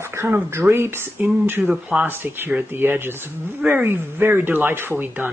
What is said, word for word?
kind of drapes into the plastic here at the edges. Very, very delightfully done.